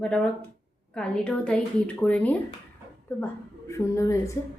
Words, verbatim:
But আমার কালিটাও তাই hit করে নিয়ে তো বাহ সুন্দর হয়েছে।